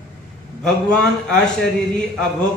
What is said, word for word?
भगवान अशरीरी अभोक्ता